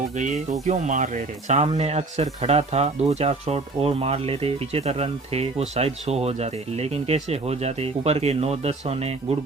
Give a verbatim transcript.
हो गए तो क्यों मार रहे थे? सामने अक्सर खड़ा था, दो चार शॉट और मार लेते, पिछहत्तर रन थे वो शायद सौ हो जाते, लेकिन कैसे हो जाते? ऊपर के नौ दसों ने गुड